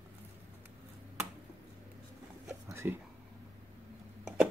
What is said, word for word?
Así.